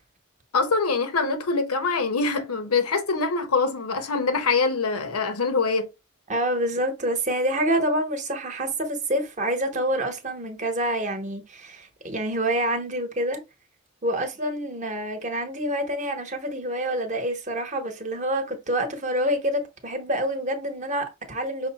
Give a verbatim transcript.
اصلا يعني احنا بندخل الجامعة يعني بتحس ان احنا خلاص ما بقاش عندنا حياة ل- عشان الهوايات. اه بالظبط، بس يعني دي حاجة طبعا مش صح. حاسة في الصيف عايزة اطور اصلا من كذا يعني، يعني هواية عندي وكده. واصلا آه، كان عندي هواية تانية، انا مش عارفة دي هواية ولا ده ايه الصراحة، بس اللي هو كنت وقت فراغي كده كنت بحب قوي بجد ان انا اتعلم لغة